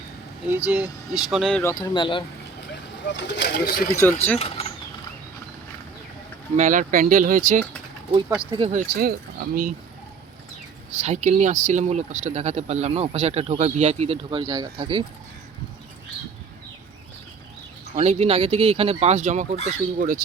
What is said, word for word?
এই যে ইস্কনের রথের মেলার প্রস্তুতি চলছে, মেলার প্যান্ডেল হয়েছে, ওই পাশ থেকে হয়েছে। আমি সাইকেল নিয়ে আসছিলাম বলে পাশটা দেখাতে পারলাম না। ওপাশে একটা ঢোকার ভিআইপিদের ঢোকার জায়গা থাকে। অনেক দিন আগে থেকে এখানে বাঁশ জমা করতে শুরু করেছে।